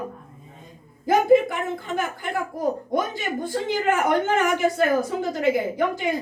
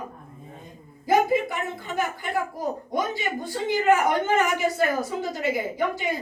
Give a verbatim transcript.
연필 가른 칼 갖고 언제 무슨 일을 얼마나 하겠어요. 성도들에게 영적인